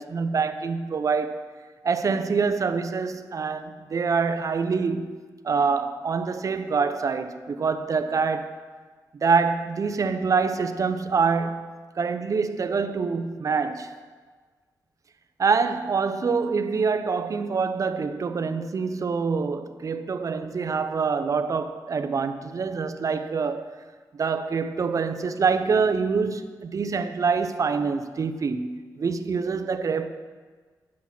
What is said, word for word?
National banking provide essential services, and they are highly uh, on the safeguard side because the guide that decentralized systems are currently struggle to match. And also, if we are talking for the cryptocurrency, so cryptocurrency have a lot of advantages, just like uh, the cryptocurrencies, like uh, use decentralized finance (DeFi), which uses the crypt